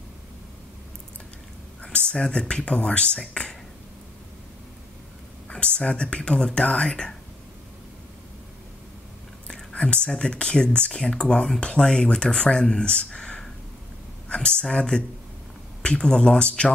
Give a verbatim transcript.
I'm sad that people are sick. I'm sad that people have died. I'm sad that kids can't go out and play with their friends. I'm sad that people have lost jobs.